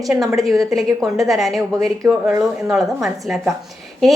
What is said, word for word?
Tension നമ്മുടെ ജീവിതത്തിലേക്ക് കൊണ്ടുതരാനേ ഉപകരിക്കുകയുള്ളൂ എന്നുള്ളത് മനസ്സിലാക്കാം. ഇനി